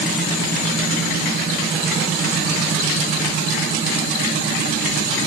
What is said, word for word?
(no speech)